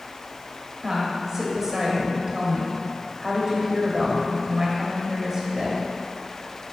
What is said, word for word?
Ah, sit beside me and tell me, how did you hear about me? Am I coming here yesterday?